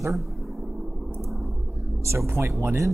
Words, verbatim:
So point one in.